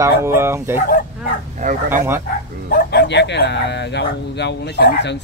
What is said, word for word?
Sao không chị? À, không hả? Ừ. Cảm giác cái là rau rau nó sần sần